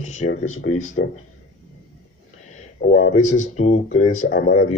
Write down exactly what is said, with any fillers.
nuestro Señor Jesucristo. O a veces tú crees amar a Dios